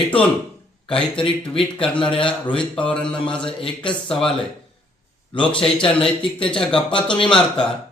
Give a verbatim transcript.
भेटून काहीतरी ट्विट करणाऱ्या रोहित पवारांना माझा एकच सवाल आहे, लोकशाहीच्या नैतिकतेच्या गप्पा तुम्ही मारता,